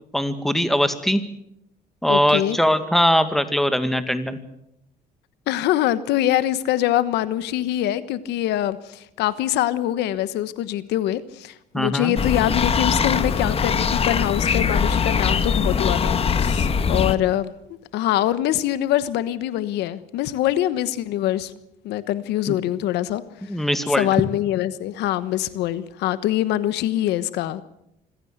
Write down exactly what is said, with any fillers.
पंकुरी Awasthi. Okay. और चौथा आप रख लो रवीना टंडन। हाँ, तो यार इसका जवाब मानुषी ही है, क्योंकि अ, काफी साल हो गए हैं वैसे उसको जीते हुए। हम्म मुझे ये तो हम्म। याद नहीं कि उस टाइम मैं क्या कर रही थी, पर हाँ उस टाइम मानुषी का नाम तो बहुत हुआ था। और अ, हाँ, और मिस यूनिवर्स बनी भी वही है, मिस वर्ल्ड या मिस यूनिवर्स, मैं कंफ्यूज हो रही हूँ थोड़ा सा। Miss world. सवाल में ही है वैसे, हाँ मिस वर्ल्ड, हाँ तो ये मानुषी ही है इसका